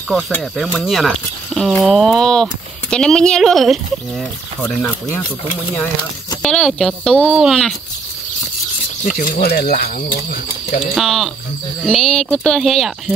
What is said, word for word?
có xe bé mình nhia nè ồ cho nên mình nhia luôn thôi để nặng của nhá tụi tôi mình nhia hả cái đó cho tu nè chứ chúng có là lạng của ờ mẹ của tôi thế vậy